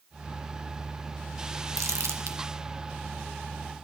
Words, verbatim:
(no speech)